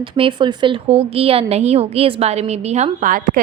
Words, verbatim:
में फुलफ़िल होगी या नहीं होगी, इस बारे में भी हम बात कर